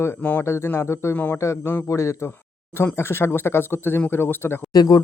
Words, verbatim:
মামাটা যদি না ধরতো ওই মামাটা একদমই পড়ে যেত। প্রথম একশো ষাট বস্তা কাজ করতে যে মুখের অবস্থা দেখো। যে